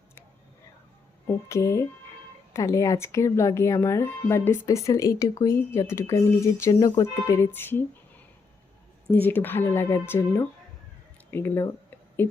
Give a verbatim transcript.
ওকে, তাহলে আজকের ব্লগে আমার বার্থডে স্পেশাল এইটুকুই, যতটুকু আমি নিজের জন্য করতে পেরেছি, নিজেকে ভালো লাগার জন্য। এগুলো